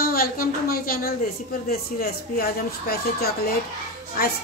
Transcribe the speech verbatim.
Welcome to my channel देसी परदेसी recipe. आज हम स्पेशल चॉकलेट आइस